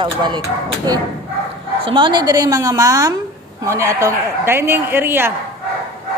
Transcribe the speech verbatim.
Balik. Okay. So mao ni diri mga ma'am, mao ni atong dining area.